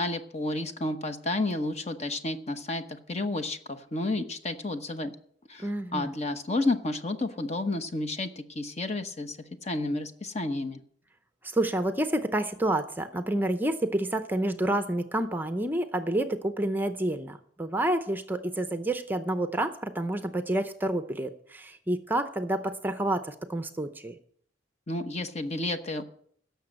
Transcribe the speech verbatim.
Детали по рискам опозданий лучше уточнять на сайтах перевозчиков, ну и читать отзывы. А Мгм. для сложных маршрутов удобно совмещать такие сервисы с официальными расписаниями. Слушай, а вот если такая ситуация, например, если пересадка между разными компаниями, а билеты куплены отдельно, бывает ли, что из-за задержки одного транспорта можно потерять второй билет? И как тогда подстраховаться в таком случае? Ну, если билеты